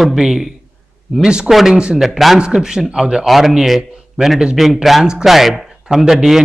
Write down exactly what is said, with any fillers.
could be miscodings in the transcription of the R N A when it is being transcribed from the D N A